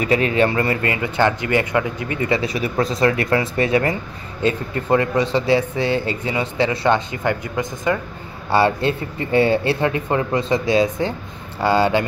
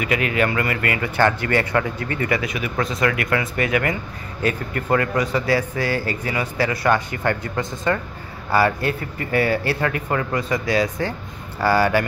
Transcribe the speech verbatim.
দুইটারই র্যাম রোমের ভেরিয়েন্ট হচ্ছে আট জিবি একশো আঠাশ জিবি, দুইটাতে শুধু প্রসেসরের ডিফারেন্স পেয়ে যাবেন। এ ফিফটি ফোরের প্রসেসর দিয়ে আছে এক্সিনোস তেরোশো আশি five G processor, R A fifty A thirty ফোরের প্রসেসর দিয়ে আছে